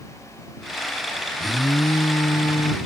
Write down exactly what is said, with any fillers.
(no speech)